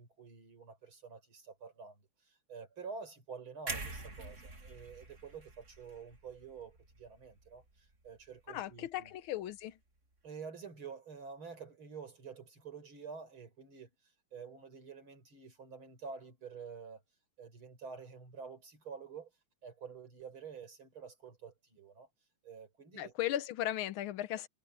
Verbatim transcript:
in cui una persona ti sta parlando. Eh, però si può allenare questa cosa e ed è quello che faccio un po' io quotidianamente, no, ehm, cerco Ah, che di tecniche usi? Ehm, ad esempio, ehm, a me cap io ho studiato psicologia e quindi, ehm, uno degli elementi fondamentali per, ehm, diventare un bravo psicologo è quello di avere sempre l'ascolto attivo, no, ehm, quindi Eh, quello sicuramente, anche perché s